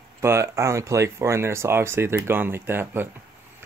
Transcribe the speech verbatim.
but I only put like four in there, so obviously they're gone like that. But